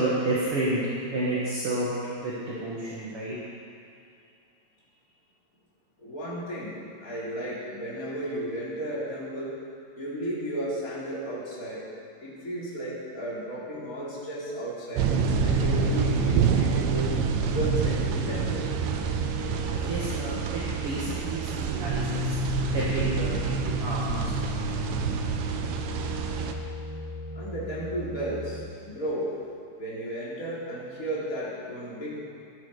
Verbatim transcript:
different when it's served with devotion, right? One thing I like whenever you enter a temple, you leave your sandal outside. It feels like uh, dropping all stress outside and you immediately feel towards the inner. Yes, uh, it basically symbolizes rebellion in arms. And the temple bells, bro, when you enter and hear that one big